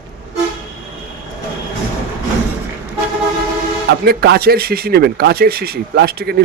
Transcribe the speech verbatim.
আপনি কাচের শিশি নেবেন, কাচের শিশি, প্লাস্টিকের